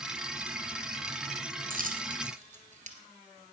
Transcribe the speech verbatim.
(no speech)